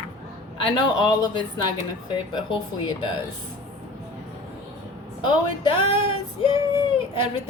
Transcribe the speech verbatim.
I know all of it's not gonna fit, but hopefully it does. Oh, it does! Yay! Everything